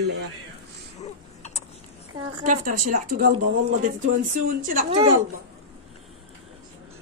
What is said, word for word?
كفتر شلعتوا قلبه والله، بدي تتونسون شلعتوا قلبه.